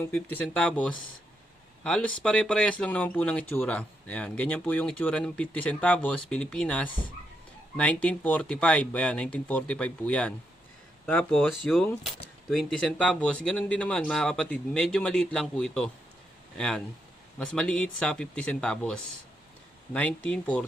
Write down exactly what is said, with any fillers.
fifty centavos, halos pare-parehas lang naman po ng itsura. Ayan, ganyan po yung itsura ng fifty centavos, Pilipinas, nineteen forty-five. Ayan, nineteen forty-five po yan. Tapos, yung twenty centavos, ganun din naman mga kapatid. Medyo maliit lang po ito. Ayan, mas maliit sa fifty centavos, nineteen forty.